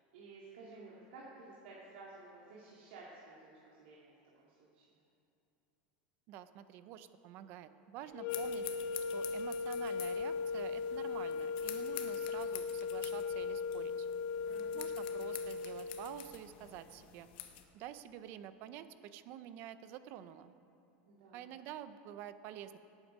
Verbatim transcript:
И скажи мне, вот как перестать сразу защищать свою точку зрения в таком случае? Да, смотри, вот что помогает. Важно помнить, что эмоциональная реакция– это нормально, и не нужно сразу соглашаться или спорить. Мгм. Можно просто сделать паузу и сказать себе, дай себе время понять, почему меня это затронуло. А Да. иногда бывает полезно